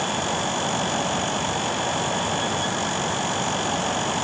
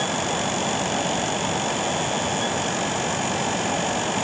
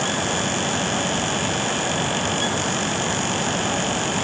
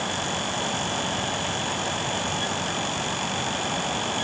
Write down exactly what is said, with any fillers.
(no speech)